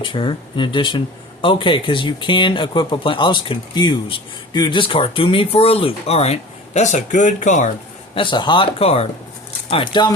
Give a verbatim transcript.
In addition, okay, because you can equip a plan. I was confused. Dude, this card threw me for a loop. Alright, that's a good card. That's a hot card. Alright, Dom.